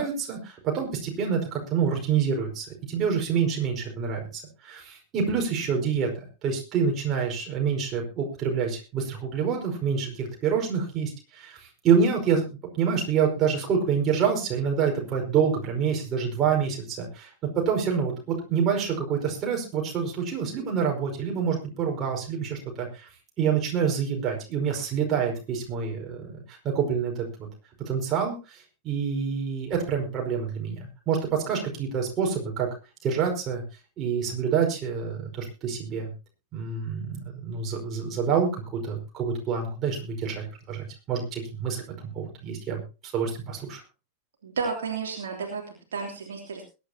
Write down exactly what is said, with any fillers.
нравится, потом постепенно это как-то, ну, рутинизируется, и тебе уже все меньше и меньше это нравится. И плюс еще диета. То есть ты начинаешь э, меньше употреблять быстрых углеводов, меньше каких-то пирожных есть. И у меня вот я понимаю, что я вот даже сколько бы я не держался, иногда это бывает долго, прям месяц, даже два месяца, но потом все равно вот, вот небольшой какой-то стресс, вот что-то случилось, либо на работе, либо, может быть, поругался, либо еще что-то, и я начинаю заедать, и у меня слетает весь мой э, накопленный этот вот потенциал, и это прям проблема для меня. Может, ты подскажешь какие-то способы, как держаться и соблюдать э, то, что ты себе м, ну, за- за- задал какую-то какую-то планку, да, и чтобы держать, продолжать. Может быть, какие-то мысли по этому поводу есть, я с удовольствием послушаю. Да, конечно, давай попытаемся вместе